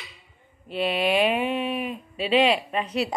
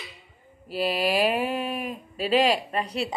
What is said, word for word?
Ye, Dede, Rashid.